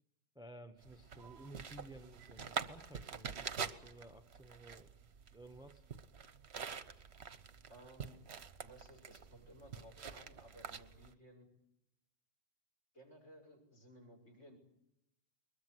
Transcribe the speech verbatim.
Ähm, nicht so Immobilien, Bestandshaltung oder Aktien oder irgendwas? Ähm, weißt du, es kommt immer drauf an, aber Immobilien, generell sind Immobilien